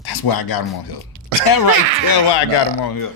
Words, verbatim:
That's why I got him on here. That right there why I got nah. him on here.